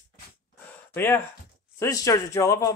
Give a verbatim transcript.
But yeah, so this is Jojo Joe. I love all